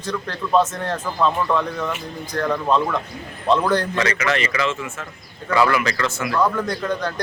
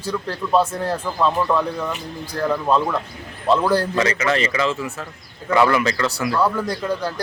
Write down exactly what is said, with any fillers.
పేతులు పాస్ అయినాయి అశోక్ అమౌంట్ రాలేదు కదా మేము ఏం చేయాలని వాళ్ళు కూడా వాళ్ళు కూడా ఏం ఎక్కడ ఎక్కడ అవుతుంది సార్ ప్రాబ్లం ఎక్కడ వస్తుంది ప్రాబ్లం ఎక్కడ అంటే